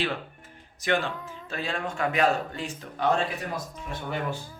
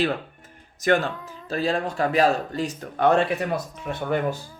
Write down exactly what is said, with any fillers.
¿Sí o no? Entonces ya lo hemos cambiado. Listo. Ahora, ¿qué hacemos? Resolvemos.